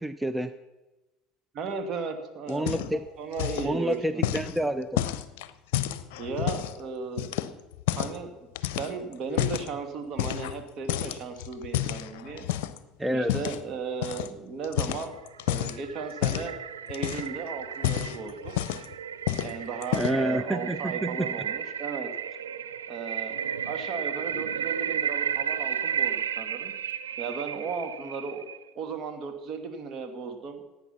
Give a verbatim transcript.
Türkiye'de. Evet evet. Onunla, te onunla tetiklendi adeta. Ya e, hani ben benim de şanssızdım. Hani hep dedim ya şanssız bir insanım diye. Evet. İşte e, ne zaman e, geçen sene Eylül'de altınları bozdum. Yani daha e, altı ay falan olmuş. Evet. E, aşağı yukarı dört yüz elli bin liralık falan altın bozduk sanırım. Ya ben o altınları o zaman dört yüz elli bin liraya bozdum.